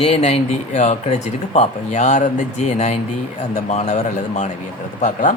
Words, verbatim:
J ninety கிடைச்சிருக்கு. பார்ப்போம் யார் அந்த ஜே நைன்டி அந்த மாணவர் அல்லது மாணவி என்றது பார்க்கலாம்.